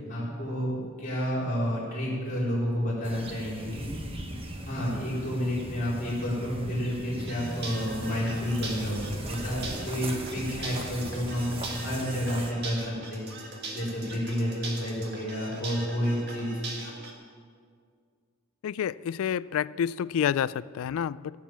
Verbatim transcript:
आपको क्या अ, ट्रिक लोगों को बताना चाहेंगे कि हाँ, एक दो मिनट में आप ये करो फिर फिर से आप अ, माइंडफुल बन जाओगे? ऐसा कोई क्विक हैक जो हम हर जगह पे कर सकते हैं, जैसे ब्रीथिंग एक्सरसाइज हो गया और कोई चीज़? देखिए, इसे प्रैक्टिस तो किया जा सकता है ना, बट